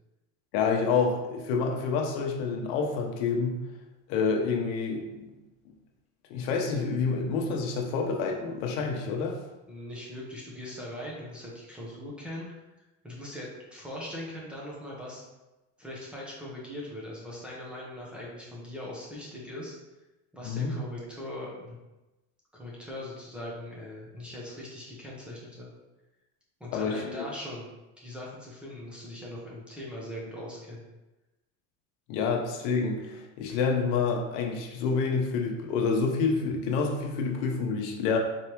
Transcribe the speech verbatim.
Ja, ich auch. Für wa für was soll ich mir den Aufwand geben, äh, irgendwie ich weiß nicht, wie muss man sich da vorbereiten? Wahrscheinlich, oder? Nicht wirklich. Du gehst da rein, du musst halt die Klausur kennen und du musst dir halt vorstellen können, dann nochmal, was vielleicht falsch korrigiert wird. Also was deiner Meinung nach eigentlich von dir aus richtig ist, was der Mhm. Korrektor, Korrekteur sozusagen äh, nicht als richtig gekennzeichnet hat. Und Aber ich allein da schon die Sachen zu finden, musst du dich ja noch im Thema sehr gut auskennen. ja, deswegen. Ich lerne immer eigentlich so wenig für die oder so viel für genauso viel für die Prüfung, wie ich lerne.